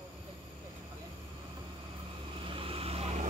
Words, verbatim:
(no speech)